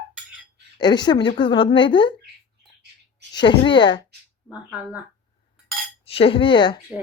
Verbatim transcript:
Erişte mi? Kızımın adı neydi? Şehriye. Mahallah. Şehriye. Şey.